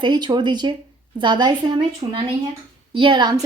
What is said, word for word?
से ही छोड़ दीजिए, ज़्यादा इसे हमें छूना नहीं है। ये आराम से